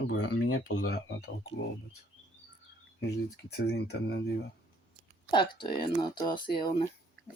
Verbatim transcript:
Bo mnie pozerá na telku vôbec. Vždycky cez internet iba. Tak to je jedno, to asi je ono.